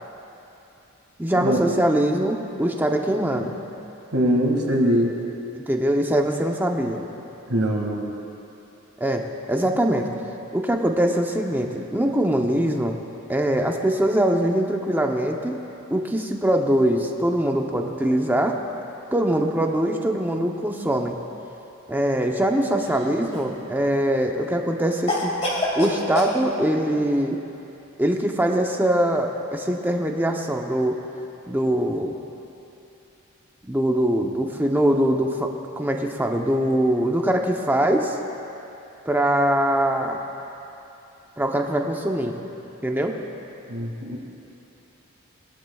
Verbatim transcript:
Já no socialismo, o Estado é queimado. Hum, entendi. Entendeu? Isso aí você não sabia. Não. É, exatamente. O que acontece é o seguinte, no comunismo, é, as pessoas elas vivem tranquilamente, o que se produz, todo mundo pode utilizar, todo mundo produz, todo mundo consome. É, já no socialismo, é, o que acontece é que o Estado, ele, ele que faz essa, essa intermediação do, do, do, do, do, do, do, do como é que fala, do, do cara que faz para para o cara que vai consumir, entendeu? Uhum.